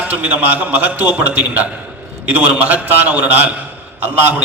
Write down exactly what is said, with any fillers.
விதமாக மகத்துவப்படுத்துகின்றார். இது ஒரு மகத்தான ஒரு நாள். அல்லாஹ்வுடைய